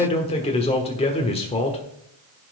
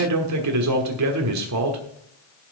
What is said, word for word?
I don't think it is altogether his fault.